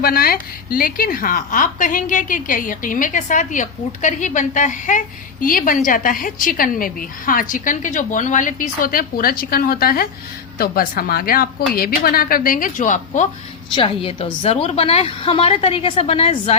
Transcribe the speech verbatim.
बनाएं। लेकिन हाँ, आप कहेंगे कि क्या ये कीमे के साथ या कूट कर ही बनता है? ये बन जाता है चिकन में भी। हाँ, चिकन के जो बोन वाले पीस होते हैं, पूरा चिकन होता है। तो बस हम आगे आपको ये भी बना कर देंगे जो आपको चाहिए। तो जरूर बनाएं, हमारे तरीके से बनाएं।